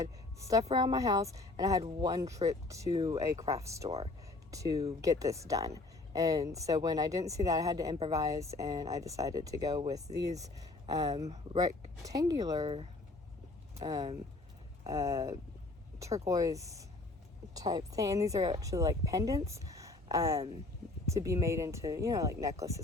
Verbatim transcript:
stuff around my house, and I had one trip to a craft store to get this done. And so when I didn't see that, I had to improvise, and I decided to go with these um, rectangular um, uh, turquoise type thing. And these are actually like pendants um, to be made into, you know, like necklaces.